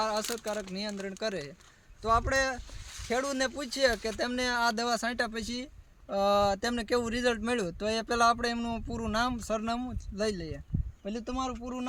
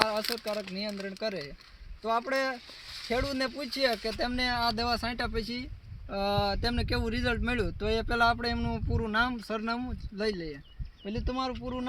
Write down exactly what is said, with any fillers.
અસરકારક નિયંત્રણ કરે. તો આપણે ખેડૂતને પૂછીએ કે તેમને આ દવા છાંટ્યા પછી તેમને કેવું રિઝલ્ટ મળ્યું. તો એ પહેલાં આપણે એમનું પૂરું નામ સરનામું લઈ લઈએ. એટલે તમારું પૂરું નામ